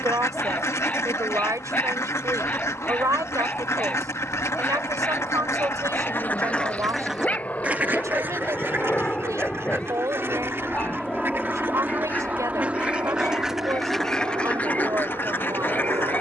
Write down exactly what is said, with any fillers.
Grosser, with a large French fleet, arrived off the coast, and after some consultation with General Washington, determined that the French fleet, the whole American army, should operate together, rushing to forces under Lord Cornwallis.